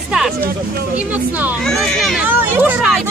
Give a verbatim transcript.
Start. I mocno. Rozmianę. Puszczaj.